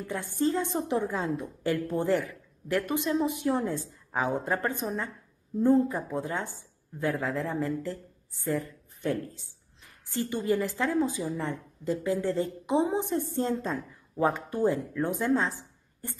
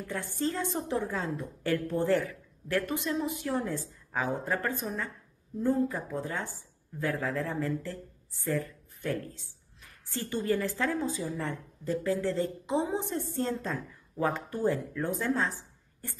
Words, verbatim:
Mientras sigas otorgando el poder de tus emociones a otra persona, nunca podrás verdaderamente ser feliz. Si tu bienestar emocional depende de cómo se sientan o actúen los demás, estás